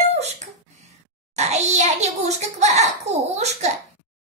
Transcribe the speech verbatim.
петушка, а я лягушка-квакушка,